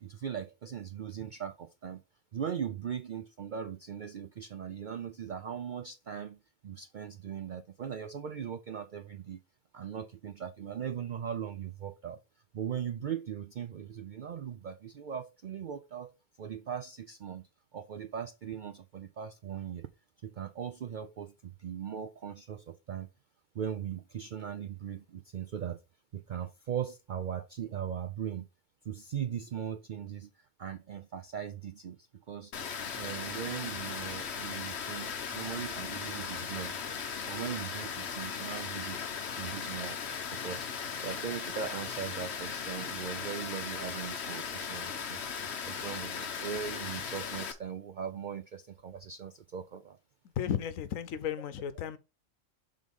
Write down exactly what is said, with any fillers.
it will feel like the person is losing track of time. It's when you break in from that routine, let's say occasionally, you now notice that how much time you spent doing that thing. For instance, if somebody is working out every day and not keeping track, you might not even know how long you've worked out. But when you break the routine for a little bit, you now look back, you see, well, I've truly worked out for the past six months, or for the past three months, or for the past one year. So it can also help us to be more conscious of time when we occasionally break routine, so that we can force our chi- our brain to see these small changes and emphasize details, because um, when you you routine, memory can easily be blurred. But when you break routine, you now really a bit more focused. So I think that answers that question. It was very lovely having this conversation with you. I promise. Where we talk next time, we'll have more interesting conversations to talk about. Definitely. Thank you very much for your time.